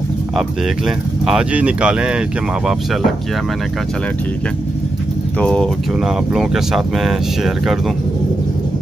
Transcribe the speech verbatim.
आप देख लें, आज ही निकालें कि माँ बाप से अलग किया। मैंने कहा चलें ठीक है, तो क्यों ना आप लोगों के साथ मैं शेयर कर दूं।